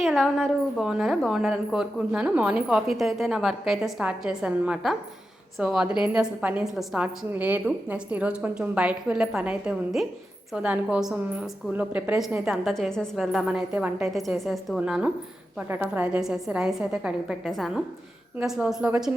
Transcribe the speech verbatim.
ఎలా ఉన్నారు? బాగున్నారా? బాగున్నారని కోరుకుంటున్నాను. మార్నింగ్ కాఫీతో అయితే నా వర్క్ అయితే స్టార్ట్ చేశాను అనమాట. సో అది లేనిది అసలు పని అసలు స్టార్ట్ లేదు. నెక్స్ట్ ఈరోజు కొంచెం బయటకు వెళ్ళే పని అయితే ఉంది. సో దానికోసం స్కూల్లో ప్రిపరేషన్ అయితే అంతా చేసేసి వెళ్దామని అయితే వంట అయితే చేసేస్తూ ఉన్నాను. పొటాటో ఫ్రై చేసేసి రైస్ అయితే కడిగి పెట్టేశాను. ఇంకా స్లో స్లోగా చిన్న